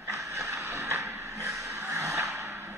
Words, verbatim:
(no speech)